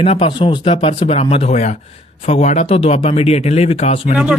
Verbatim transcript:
ਇਹਨਾਂ ਪਾਸੋਂ ਉਸ ਦਾ ਪਰਸ ਬਰਾਮਦ ਹੋਇਆ। ਫਗਵਾੜਾ ਤੋਂ ਦੁਆਬਾ ਮੀਡੀਆ ਏਟੀਨ ਲਈ ਵਿਕਾਸ ਮਣੀ।